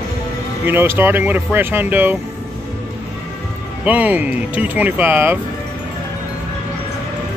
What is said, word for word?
You know, starting with a fresh hundo. Boom, two twenty-five.